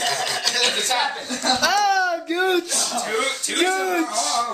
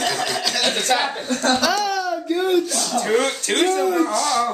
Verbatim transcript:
Look, just happened. Ah, good. Two, two. Good.